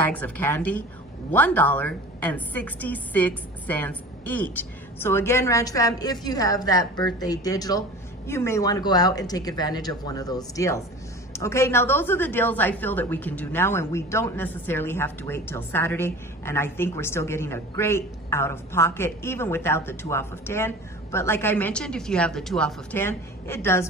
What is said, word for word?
bags of candy, one dollar and sixty-six cents each. So again, Ranch Fam, if you have that birthday digital, you may want to go out and take advantage of one of those deals. Okay, now those are the deals I feel that we can do now, and we don't necessarily have to wait till Saturday. And I think we're still getting a great out of pocket, even without the two off of ten. But like I mentioned, if you have the two off of ten, it does